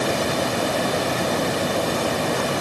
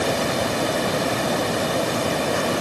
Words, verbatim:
(no speech)